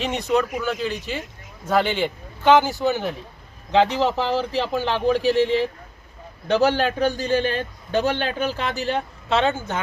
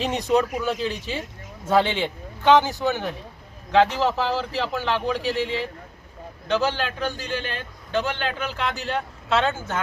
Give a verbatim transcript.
ही निसवड पूर्ण केळीची झालेली आहे. का निसवड झाली? गादी वाफावरती आपण लागवड केलेली आहे, डबल लॅटरल दिलेले आहेत. डबल लॅटरल का दिल्या? कारण